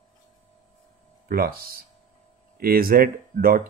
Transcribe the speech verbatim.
plus A Z dot